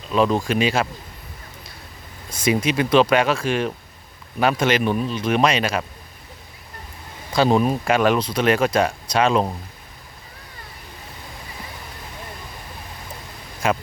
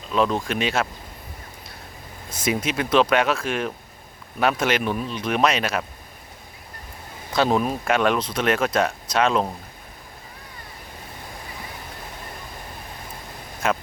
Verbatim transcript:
เราดูคืนนี้ครับสิ่งที่เป็นตัวแปรก็คือน้ำทะเลหนุนหรือไม่นะครับถ้าหนุนการไหลลงสู่ทะเลก็จะช้าลง